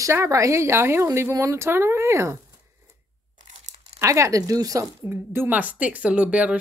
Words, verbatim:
Shy right here, y'all. He don't even want to turn around. I got to do some, do my sticks a little better.